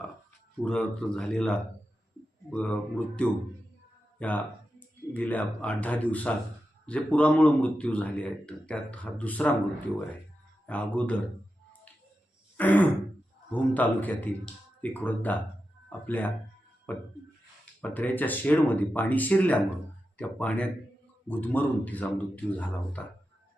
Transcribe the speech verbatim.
पुरात झालेला मृत्यू या गेल्या आठ दहा दिवसात जे पुरामुळे मृत्यू झाले आहेत त्यात हा दुसरा मृत्यू आहे. या अगोदर भूम तालुक्यातील एक वृद्धा आपल्या पत पत्र्याच्या शेडमध्ये पाणी शिरल्यामुळं त्या पाण्यात गुदमरून तिचा मृत्यू झाला होता.